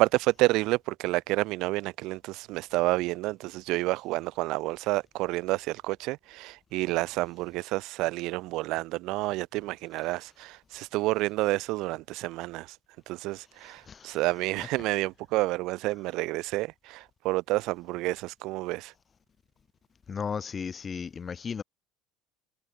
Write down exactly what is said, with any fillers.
aparte fue terrible porque la que era mi novia en aquel entonces me estaba viendo, entonces yo iba jugando con la bolsa, corriendo hacia el coche y las hamburguesas salieron volando. No, ya te imaginarás, se estuvo riendo de eso durante semanas. Entonces, pues, a mí me dio un poco de vergüenza y me regresé por otras hamburguesas, ¿cómo ves? No, sí, sí, imagino.